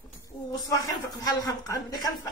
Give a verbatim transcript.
وصباح الخير بحال الحمقى ملي كنفيق